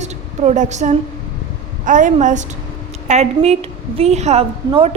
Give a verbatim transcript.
production, I must admit we have not